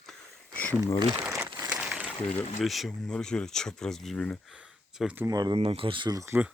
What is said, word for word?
Şunları şöyle beş bunları şöyle çapraz birbirine çaktım, ardından karşılıklı